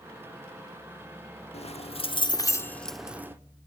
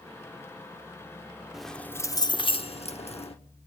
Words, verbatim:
(no speech)